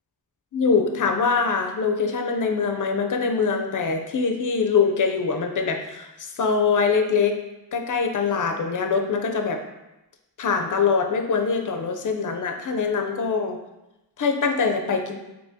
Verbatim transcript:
อยู่ ถามว่าโลเคชันมันในเมืองไหม มันก็ในเมือง แต่ที่ที่ลุงแกอยู่อะ มันเป็นแบบซอยเล็ก ๆ ใกล้ ๆ ตลาด แบบเนี้ย รถมันก็จะแบบผ่านตลอด ไม่ควรที่จะจอดรถเส้นนั้นน่ะ ถ้าแนะนำก็ ถ้าตั้งใจจะไปกิน